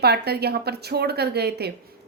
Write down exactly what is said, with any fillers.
partner यहाँ पर छोड़ कर गए थे,